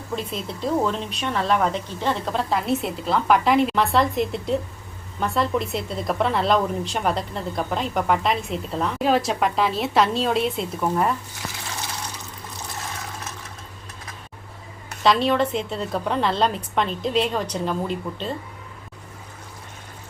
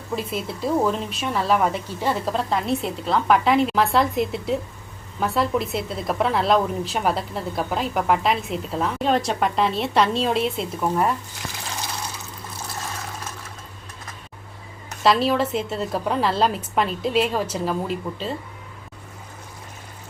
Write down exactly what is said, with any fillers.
பொடி சேர்த்துட்டு ஒரு நிமிஷம் நல்லா வதக்கிட்டு அதுக்கப்புறம் தண்ணி சேர்த்துக்கலாம். பட்டாணி மசால் சேர்த்துட்டு மசால் பொடி சேர்த்ததுக்கப்புறம் நல்லா ஒரு நிமிஷம் வதக்குனதுக்கப்புறம் இப்போ பட்டாணி சேர்த்துக்கலாம். வேக வச்ச பட்டாணியை தண்ணியோடையே சேர்த்துக்கோங்க. தண்ணியோடு சேர்த்ததுக்கப்புறம் நல்லா மிக்ஸ் பண்ணிவிட்டு வேக வச்சுருங்க மூடி போட்டு.